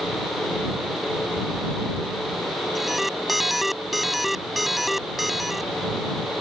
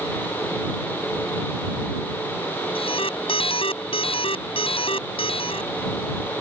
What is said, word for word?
(no speech)